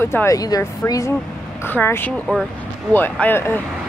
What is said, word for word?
without either freezing, crashing, or what. I, uh,